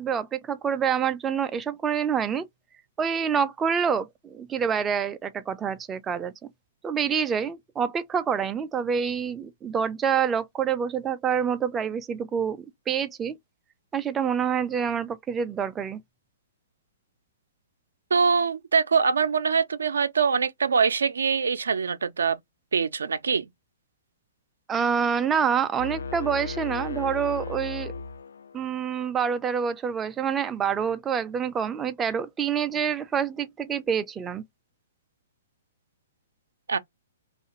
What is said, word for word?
থাকবে, অপেক্ষা করবে আমার জন্য, এসব কোনোদিন হয়নি। ওই নক করলো, কি রে বাইরে আয়, একটা কথা আছে, কাজ আছে, তো বেরিয়ে যাই। অপেক্ষা করায়নি, তবে এই দরজা লক করে বসে থাকার মতো প্রাইভেসিটুকু পেয়েছি। আর সেটা মনে হয় যে আমার পক্ষে যে দরকারি। তো দেখো, আমার মনে হয় তুমি হয়তো অনেকটা বয়সে গিয়েই এই স্বাধীনতাটা পেয়েছো নাকি? আহ না, অনেকটা বয়সে না, ধরো ওই উম বারো তেরো বছর বয়সে, মানে বারো তো একদমই কম, ওই তেরো, টিনেজের ফার্স্ট দিক থেকেই পেয়েছিলাম।